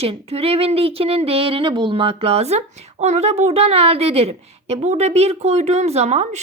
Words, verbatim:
için türevinde ikinin değerini bulmak lazım. Onu da buradan elde ederim. E burada bir koyduğum zaman